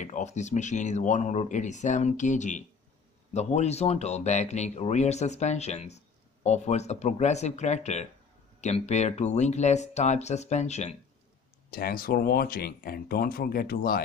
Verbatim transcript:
weight of this machine is one hundred eighty-seven kilograms. The horizontal backlink rear suspensions offers a progressive character compared to linkless type suspension. Thanks for watching and don't forget to like,